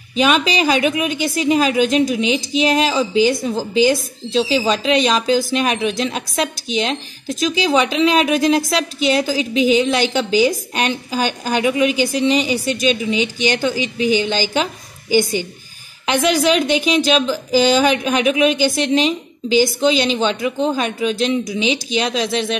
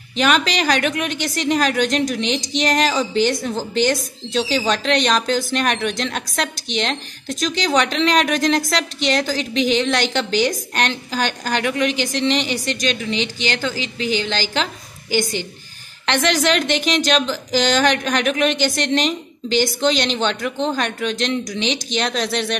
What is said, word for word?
यहाँ पे hydrochloric acid ने हाइड्रोजन डोनेट किया है और बेस बेस जो कि वाटर है यहाँ पे उसने हाइड्रोजन एक्सेप्ट किया है। तो चूंकि वाटर ने हाइड्रोजन एक्सेप्ट किया है तो it behave like a base and hydrochloric acid ने एसिड जो डोनेट किया है तो it behave like a acid. As a result देखें जब हाइड्रोक्लोरिक एसिड ने बेस को यानी वाटर को हाइड्रोजन डोनेट किया तो एज अ रिजल्ट